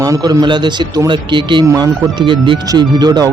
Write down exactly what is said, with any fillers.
মানকড় মেলা দেশে তোমরা কে কে মানকড় থেকে দেখছো এই ভিডিওটা